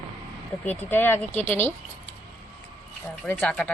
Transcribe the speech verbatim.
তো পেটিটাই আগে কেটে নিই, তারপরে চাকাটা